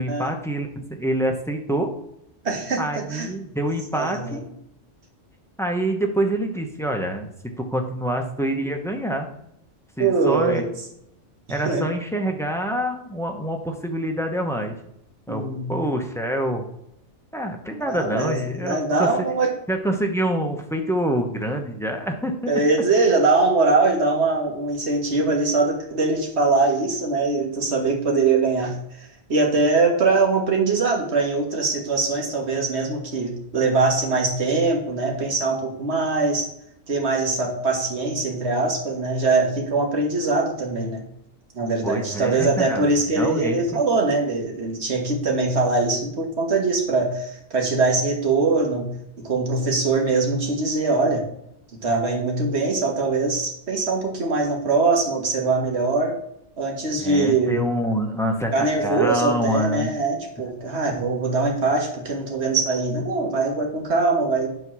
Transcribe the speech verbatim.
empate, ele, ele aceitou, aí deu um empate, aí depois ele disse, olha, se tu continuasse, tu iria ganhar. Se só, era só enxergar uma, uma possibilidade a mais. Eu, poxa, eu... Ah, tem nada não, é, já, já, dá consegui, uma... já consegui um feito grande já. Eu ia dizer, já dá uma moral, já dá uma, um incentivo ali só do, dele te falar isso, né, e tu saber que poderia ganhar. E até para um aprendizado, para em outras situações, talvez mesmo que levasse mais tempo, né, pensar um pouco mais, ter mais essa paciência, entre aspas, né, já fica um aprendizado também, né, na verdade. Pois talvez é, até por isso que ele, ele falou, né, ele, ele tinha que também falar isso por conta disso, para te dar esse retorno, e como professor mesmo te dizer, olha, tu estava indo muito bem, só talvez pensar um pouquinho mais na próxima, observar melhor, antes de é, ter um, uma ficar nervoso, calma, até, né? É, tipo, ah, vou, vou dar um empate porque não tô vendo saída. Não, vai, vai com calma, vai